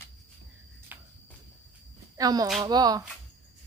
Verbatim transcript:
เอาหมอบ่